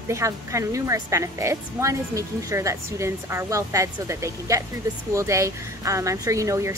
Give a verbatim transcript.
They have kind of numerous benefits. One is making sure that students are well fed so that they can get through the school day. Um, I'm sure you know your